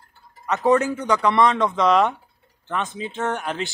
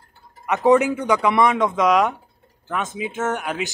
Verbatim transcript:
according to the command of the transmitter, a